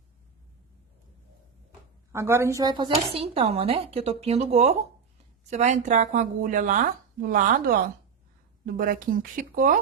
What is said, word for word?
Agora, a gente vai fazer assim, então, ó, né? Que é o topinho do gorro. Você vai entrar com a agulha lá, do lado, ó, do buraquinho que ficou.